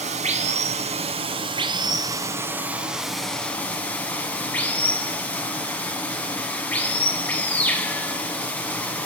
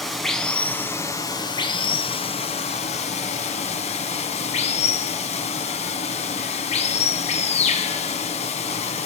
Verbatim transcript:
(no speech)